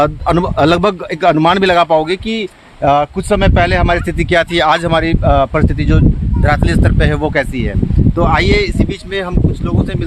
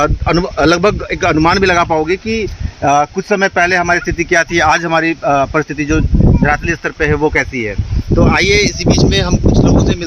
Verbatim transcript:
लगभग एक अनुमान भी लगा पाओगे कि आ, कुछ समय पहले हमारी स्थिति क्या थी, आज हमारी परिस्थिति जो धरातलीय स्तर पे है वो कैसी है। तो आइए इसी बीच में हम कुछ लोगों से